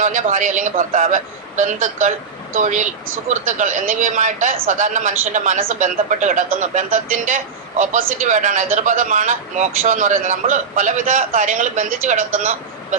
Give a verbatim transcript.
പറഞ്ഞ ഭാര്യ അല്ലെങ്കിൽ ഭർത്താവ്, ബന്ധുക്കൾ, തൊഴിൽ, സുഹൃത്തുക്കൾ എന്നിവയുമായിട്ട് സാധാരണ മനുഷ്യന്റെ മനസ്സ് ബന്ധപ്പെട്ട് കിടക്കുന്നു. ബന്ധത്തിന്റെ ഓപ്പോസിറ്റ് വേർഡാണ്, എതിർപദമാണ് മോക്ഷം എന്ന് പറയുന്നത്. നമ്മൾ പലവിധ കാര്യങ്ങൾ ബന്ധിച്ച് കിടക്കുന്നു.